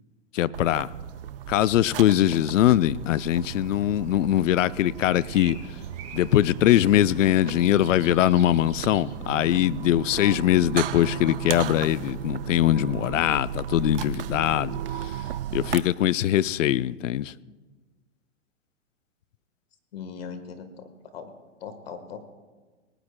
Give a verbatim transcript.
Que é para, caso as coisas desandem, a gente não, não, não virar aquele cara que depois de três meses ganhando dinheiro vai virar numa mansão, aí deu seis meses depois que ele quebra, ele não tem onde morar, tá todo endividado. Eu fico com esse receio, entende? Sim, eu entendo total, total, total.